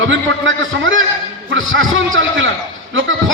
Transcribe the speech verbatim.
नवीन पट्टनायक समय गोटे शासन चलता लोक